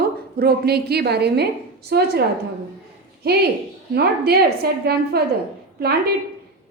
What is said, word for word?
रोपने के बारे में सोच रहा था वो। हे not there said grandfather, plant it